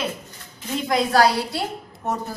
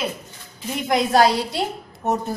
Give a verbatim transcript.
three fives are eighteen, four twos